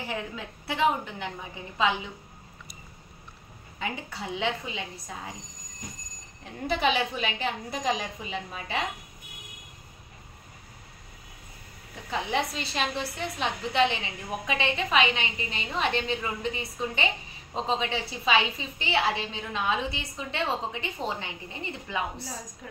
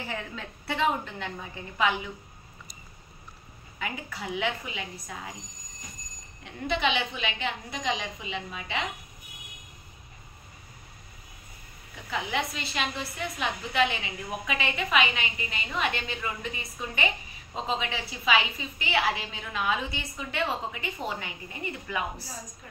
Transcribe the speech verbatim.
మెత్తగా ఉంటుంది అనమాట అండి పళ్ళు. అండ్ కలర్ఫుల్ అండి సారీ, ఎంత కలర్ఫుల్ అంటే అంత కలర్ఫుల్ అనమాట. కలర్స్ విషయానికి వస్తే అసలు అద్భుతాలేనండి. ఒక్కటైతే ఫైవ్ నైంటీ నైన్, అదే మీరు రెండు తీసుకుంటే ఒక్కొక్కటి వచ్చి ఫైవ్ ఫిఫ్టీ, అదే మీరు నాలుగు తీసుకుంటే ఒక్కొక్కటి ఫోర్ నైంటీ నైన్. ఇది బ్లౌజ్.